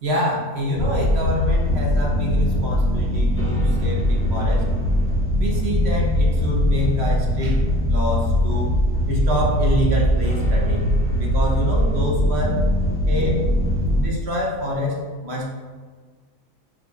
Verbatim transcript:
Yeah, you know, a government has a big responsibility to save the forest. We see that it should make a strict laws to stop illegal trees cutting because you know those were a destroy forest must